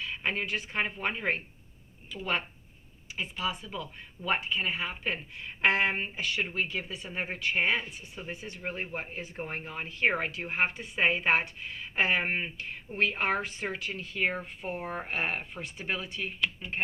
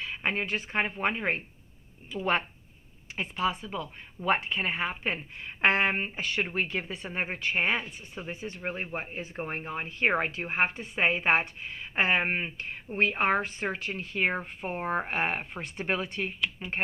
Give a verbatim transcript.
and you're just kind of wondering what is possible, what can happen, um should we give this another chance? So this is really what is going on here. I do have to say that um we are searching here for uh for stability, okay?